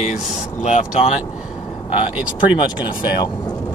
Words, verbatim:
left on it, uh, it's pretty much going to fail.